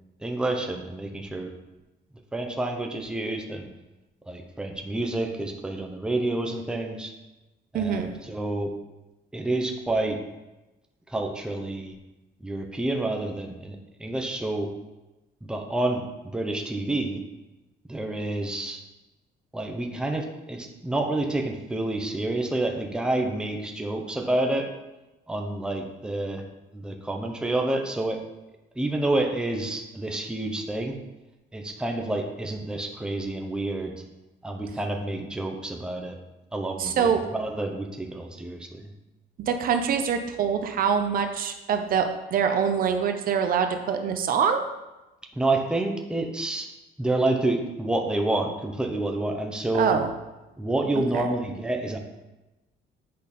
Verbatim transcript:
English and making sure the French language is used, and like French music is played on the radios and things. Mm-hmm. Um, so it is quite culturally European rather than in English. So, but on British T V, there is like we kind of it's not really taken fully seriously. Like the guy makes jokes about it on like the the commentary of it. So it, even though it is this huge thing, it's kind of like, isn't this crazy and weird? And we kind of make jokes about it along so, with it, rather than we take it all seriously. The countries are told how much of the their own language they're allowed to put in the song? No, I think it's, they're allowed to do what they want, completely what they want. And so oh, what you'll okay. normally get is a